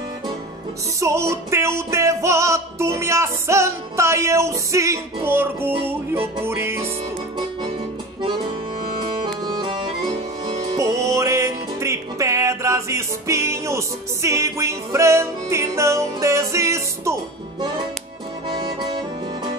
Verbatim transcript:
Sou teu devoto, minha santa, e eu sinto orgulho por isto. Por entre pedras e espinhos, sigo em frente e não desisto.